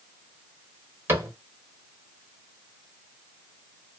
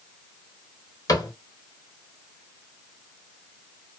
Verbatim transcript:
(no speech)